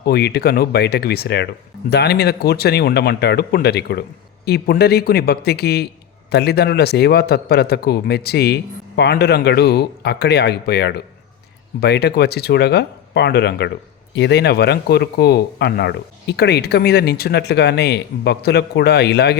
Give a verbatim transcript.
ఓ ఇటుకను బయటకు విసిరాడు. దానిమీద కూర్చొని ఉండమంటాడు పుండరీకుడు. ఈ పుండరీకుని భక్తికి, తల్లిదండ్రుల సేవా తత్పరతకు మెచ్చి పాండురంగడు అక్కడే ఆగిపోయాడు. బయటకు వచ్చి చూడగా పాండురంగడు ఏదైనా వరం కోరుకో అన్నాడు. ఇక్కడ ఇటుక మీద నించున్నట్లుగానే భక్తులకు కూడా ఇలాగే